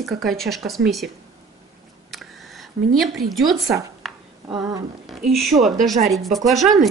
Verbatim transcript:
какая чашка смеси. Мне придется э, еще дожарить баклажаны.